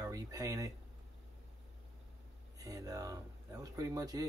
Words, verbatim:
I repainted, and um, that was pretty much it.